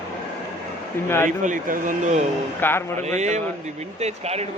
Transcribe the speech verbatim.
ಲೈಫಲ್ಲಿ ಈ ಥರದೊಂದು ಕಾರ್ ಮಾಡಿ ಒಂದು ವಿಂಟೇಜ್ ಕಾರ್